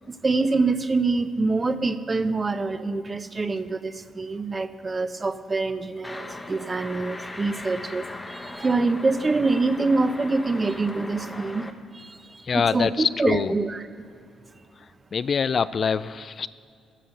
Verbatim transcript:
Space industry need more people who are all interested into this field, like uh, software engineers, designers, researchers. If you are interested in anything of it, you can get into this field. Yeah, It's open that's for true. everyone. Maybe I'll apply f-